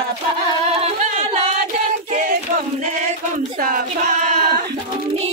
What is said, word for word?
Pangalagan ke gomne kom sapa.